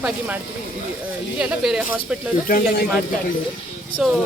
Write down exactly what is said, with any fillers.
ಆಗಿ ಮಾಡ್ತೀವಿ. ಇಲ್ಲಿ ಎಲ್ಲ ಬೇರೆ ಹಾಸ್ಪಿಟಲ್ ಮಾಡ್ತಾ ಇದ್ದೀವಿ. ಸೊ